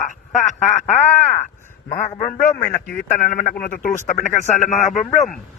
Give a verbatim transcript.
Mga kabrom-brom, may nakita na naman ako natutulos tabi na kalsada mga kabrom-brom.